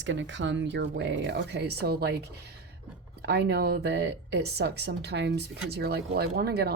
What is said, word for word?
gonna come your way. Okay, so like I know that it sucks sometimes because you're like, well, I want to get on